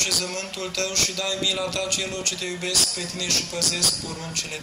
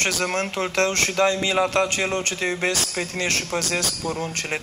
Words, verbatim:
așezământul Tău și dai mila Ta celor ce Te iubesc pe Tine și păzesc poruncile